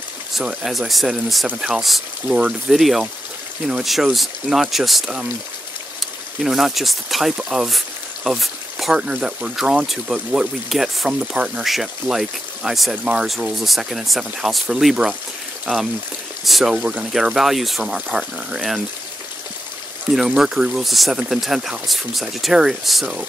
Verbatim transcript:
So as I said in the Seventh House Lord video, you know, it shows not just, um, you know, not just the type of of partner that we're drawn to, but what we get from the partnership. Like I said, Mars rules the second and seventh house for Libra. Um, so we're going to get our values from our partner. And, you know, Mercury rules the seventh and tenth house from Sagittarius. So